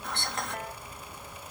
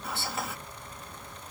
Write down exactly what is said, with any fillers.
Shut the